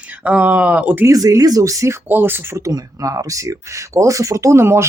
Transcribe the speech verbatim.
от лізе і лізе у всіх колесо фортуни на Росію. Колесо фортуни може